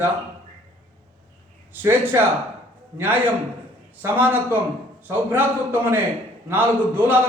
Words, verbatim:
స్వేచ్ఛ, న్యాయం, సమానత్వం, సౌభ్రాతృత్వం అనే నాలుగు దూలాల